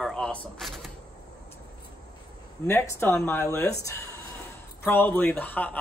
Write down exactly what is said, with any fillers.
are awesome. Next on my list, probably the hot